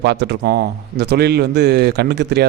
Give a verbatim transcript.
பார்த்துட்ருக்கோம். இந்த தொழில் வந்து கண்ணுக்கு தெரியாத